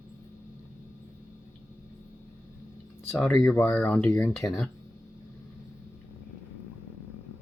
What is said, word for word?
Solder your wire onto your antenna.